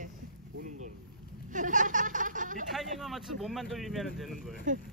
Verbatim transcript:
보는 거는. 이 타이밍만 맞춰서 몸만 돌리면 되는 거예요.